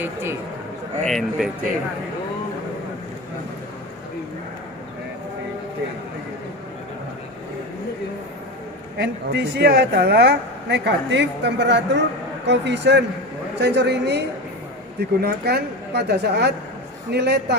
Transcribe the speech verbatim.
N P C. N T C adalah negatif temperature coefficient. Sensor ini digunakan pada saat nilai